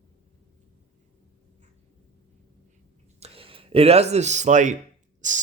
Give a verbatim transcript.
It has this slight